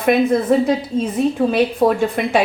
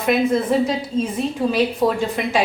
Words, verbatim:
Friends, isn't it easy to make four different types